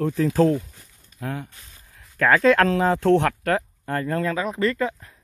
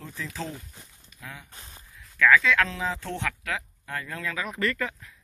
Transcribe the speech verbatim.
ưu tiên thu. À, cả cái anh thu hoạch đó, à, nông dân Đắk Lắk biết đó,